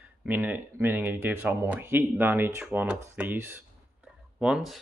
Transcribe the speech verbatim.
meaning, meaning it gives out more heat than each one of these ones.